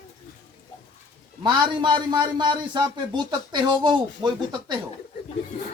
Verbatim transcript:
Mari, mari, mari, mari, sampai butet teh ho, boy butet teh ho.